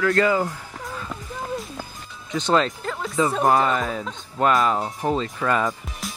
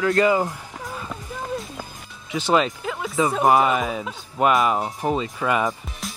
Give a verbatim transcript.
There we go. Just like the so vibes. Dope. Wow, holy crap.